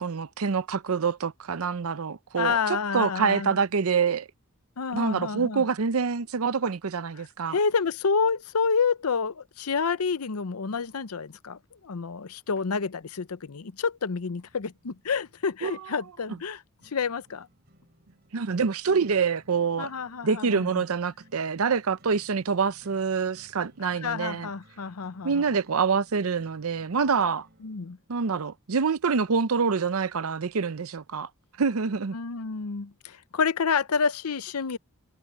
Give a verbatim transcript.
この手の角度とかなんだろう、あこう、ちょっと変えただああああああ。けで、はあはなんだろう、方向あはあはあ。が全然違うとこに行くじゃないですか。ええ、でも、そうそう言うと、チアリーディングも同じなんじゃないですか？あの、人を投げたりする時に、ちょっと右にかげやったら、ああ。違いますか？なんかでも一人でこう、はははできるはは。ものじゃなくて、誰かと一緒に飛ばすしかないのははで、は、はははは。みんなでこう合わせるので、まだ、うん。なんだろう、自分一人のコントロールじゃないからできるんでしょうか？うーん。これから新しい趣味